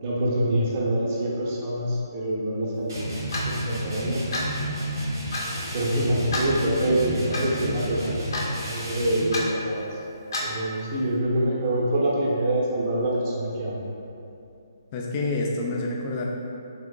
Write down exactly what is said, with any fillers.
La oportunidad de salvar cien personas, pero no la salvación contemporánea. Pero que también se le puede agradecer a la persona. Sí, yo creo que me voy por la primera de salvar a la persona que amo. ¿Sabes qué? Esto me hace recordar.